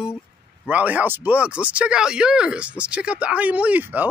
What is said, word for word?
Raleigh House Books. Let's check out yours. Let's check out the I Am Leaf, fella.